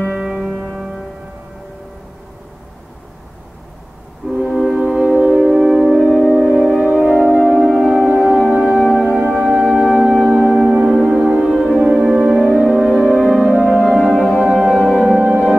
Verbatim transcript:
(no speech)